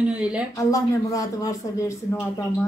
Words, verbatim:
Öyle. Allah ne muradı varsa versin o adama.